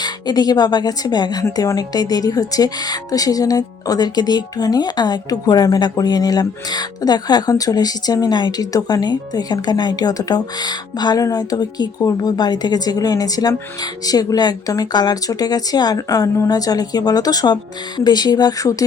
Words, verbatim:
এদিকে বাবা গেছে ব্যাগ আনতে, অনেকটাই দেরি হচ্ছে, তো সেই জন্য ওদেরকে দিয়ে একটুখানি একটু ঘোরার মেলা করিয়ে নিলাম। তো দেখো এখন চলে এসেছি আমি নাইটির দোকানে। তো এখানকার নাইটি অতটাও ভালো নয়, তবে কি করব, বাড়ি থেকে যেগুলো এনেছিলাম সেগুলো একদমই কালার চটে গেছে, আর নোনা জলে কি বলো তো সব বেশিরভাগ সুতি